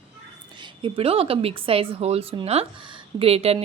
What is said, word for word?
ఇప్పుడు ఒక big size holes ఉన్న గ్రేటర్ని